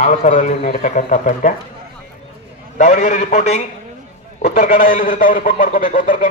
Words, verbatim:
ನಾಲ್ಕರಲ್ಲಿ ನೀಡತಕ್ಕಂಥ ಪಂದ್ಯ. ದಾವಣಗೆರೆ ರಿಪೋರ್ಟಿಂಗ್. ಉತ್ತರ ಕನ್ನಡ ಎಲ್ಲಿದ್ರೆ ತಾವು ರಿಪೋರ್ಟ್ ಮಾಡ್ಕೋಬೇಕು. ಉತ್ತರ ಕನ್ನಡ